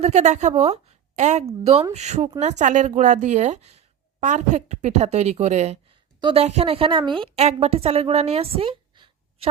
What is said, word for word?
আপনাদেরকে দেখাবো একদম শুকনা চালের গুঁড়া দিয়ে পারফেক্ট পিঠা তৈরি করে। তো দেখেন এখানে আমি এক বাটি চালের গুঁড়া নিয়েছি।